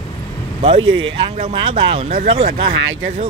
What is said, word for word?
Bởi vì ăn rau má vào nó rất là có hại cho sức